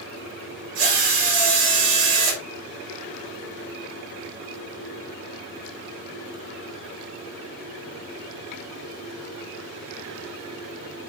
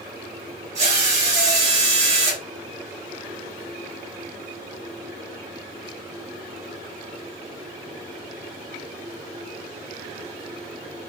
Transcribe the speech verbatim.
(no speech)